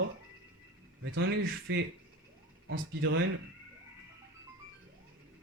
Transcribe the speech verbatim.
Mais étant donné que je fais en speedrun,